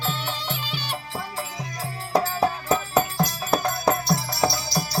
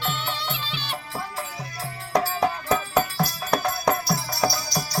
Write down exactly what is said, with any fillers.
(no speech)